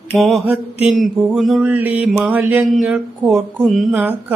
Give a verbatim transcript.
മോഹത്തിൻ പൂനുള്ളി മാല്യങ്ങൾ കോർക്കുന്ന